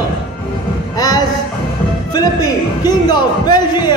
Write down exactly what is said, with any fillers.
as Philippe, King of Belgium.